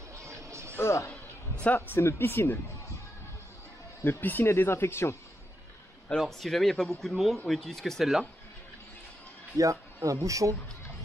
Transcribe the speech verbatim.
Ça, c'est notre piscine. Notre piscine à désinfection. Alors, si jamais il n'y a pas beaucoup de monde, on n'utilise que celle-là. Il y a un bouchon